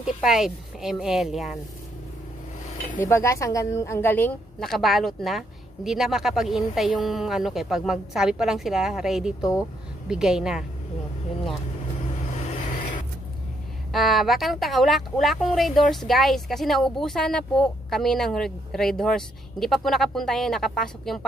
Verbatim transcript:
twenty-five milliliters yan. Diba guys, ang, ang galing, nakabalot na. Hindi na makapag-intay yung ano kay pag magsabi pa lang sila ready to bigay na. Yun, yun nga. Ah, baka nagtaka, wala, wala akong Red Horse guys kasi naubusan na po kami ng Red Horse. Hindi pa po nakapunta yan, nakapasok yung